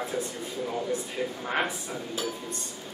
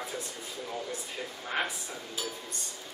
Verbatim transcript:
Just use, you know, always take maths, and if you